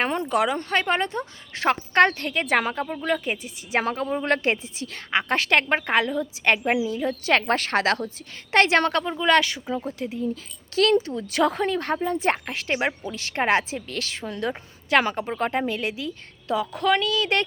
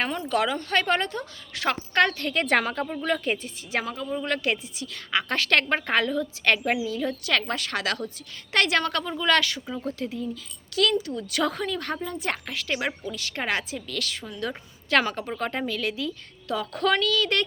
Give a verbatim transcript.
এমন গরম হয় বলো তো, সকাল থেকে জামা কাপড়গুলো কেচেছি জামা কাপড়গুলো কেচেছি আকাশটা একবার কালো হচ্ছে, একবার নীল হচ্ছে, একবার সাদা হচ্ছে, তাই জামা কাপড়গুলো আর শুকনো করতে দিইনি। কিন্তু যখনই ভাবলাম যে আকাশটা এবার পরিষ্কার আছে, বেশ সুন্দর, জামা কাপড় কটা মেলে দিই, তখনই দেখ